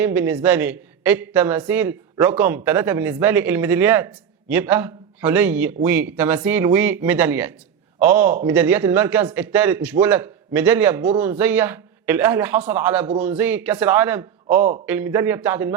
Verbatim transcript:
بالنسبة لي التماثيل، رقم ثلاثة بالنسبة لي الميداليات، يبقى حلي وتماثيل وميداليات. اه ميداليات المركز الثالث، مش بقول لك ميدالية برونزية الأهلي حصل على برونزية كأس العالم؟ اه الميدالية بتاعت